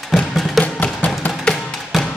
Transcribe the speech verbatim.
(no speech)